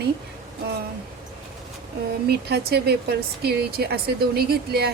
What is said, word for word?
आणि मिठाचे वेपर्स केळीचे असे दोन्ही घेतले आहेत.